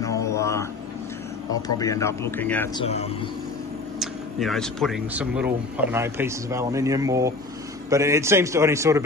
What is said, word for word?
I'll, uh, I'll probably end up looking at, um, you know, just putting some little, I don't know, pieces of aluminium or, but it seems to only sort of